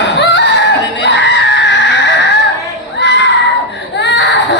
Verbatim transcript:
Ano na yan?